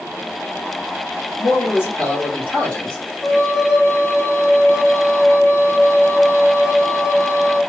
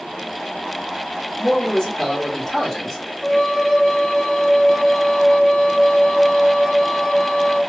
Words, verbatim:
One was a fellow of intelligence.